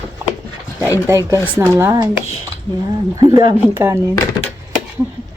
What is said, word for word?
Kain tayo guys ng lunch. Yan, ang daming kanin.